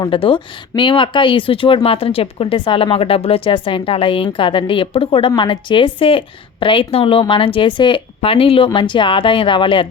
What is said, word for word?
ఉండదు. మేము అక్క ఈ స్విచ్ బోర్డ్ మాత్రం చెప్పుకుంటే చాలా మాకు డబ్బులు వచ్చేస్తాయంటే అలా ఏం కాదండి. ఎప్పుడు కూడా మనం చేసే ప్రయత్నంలో మనం చేసే పనిలో మంచి ఆదాయం రావాలి.